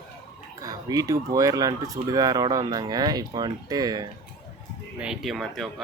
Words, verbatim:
வீட்டுக்கு போயிடலான்ட்டு சுடிதாரோடு வந்தாங்க. இப்போ வந்துட்டு நைட்டியை மாற்றி உட்காந்து